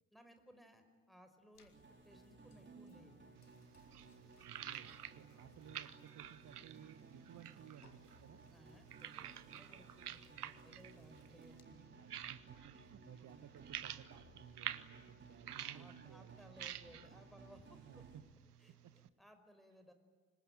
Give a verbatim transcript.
నా మీద కొన్ని ఆశలు, ఎక్స్‌పెక్టేషన్స్ కొన్ని ఎక్కువుండేయి. ఓకే. అసలు ఎక్స్‌పెక్టేషన్స్ అంటే ఎటువంటివి అని చెప్తారా? ఓకే. అంటే కొంచెం పెద్ద టాస్క్‌లు ఏమన్నా చెప్పారా? అంత లేదు లేదు. ఆ! పర్వాలేదు. అంత లేదండి.